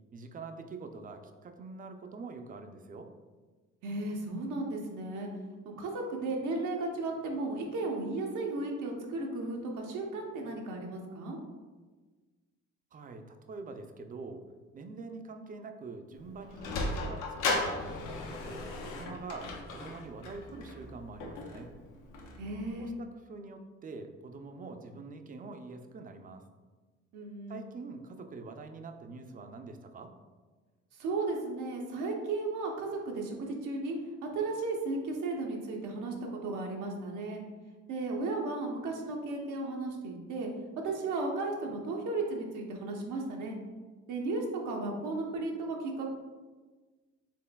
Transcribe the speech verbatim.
身近な出来事がきっかけになることもよくあるんですよ。へえ、そうなんですね。家族で年齢が違っても意見を言いやすい雰囲気を作る工夫とか習慣って何かありますか？はい、例えばですけど、年齢に関係なく順番に話す時間を作ったり、大人が子供に話題を振る習慣もありますね。へえ。こうした工夫によって子供も自分の意見を言いやすくなります。うん。最近家族で話題になったニュースは何でしたか？そうですね。最近は家族で食事中に新しい選挙制度について話したことがありましたね。で、親は昔の経験を話していて、私は若い人の投票率について話しましたね。で、ニュースとか学校のプリントがきっかけ